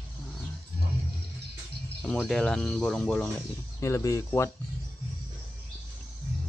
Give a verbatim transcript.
Nah, modelan bolong-bolong kayak gini. Ini lebih kuat.